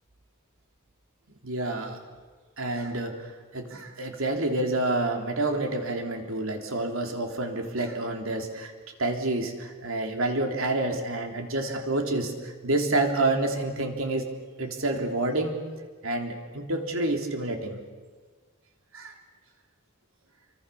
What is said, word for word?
Yeah, and uh, ex- exactly, there's a metacognitive element too. Like solvers often reflect on their strategies, uh, evaluate errors, and adjust approaches. This self-awareness in thinking is itself rewarding and intellectually stimulating.